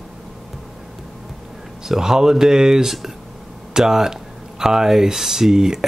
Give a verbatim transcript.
So holidays dot I C